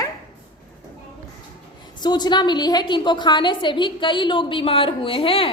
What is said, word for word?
सूचना मिली है कि इनको खाने से भी कई लोग बीमार हुए हैं।